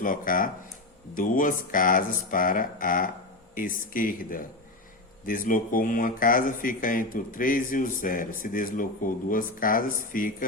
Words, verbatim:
deslocar duas casas para a esquerda. Deslocou uma casa, fica entre o três e o zero. Se deslocou duas casas, fica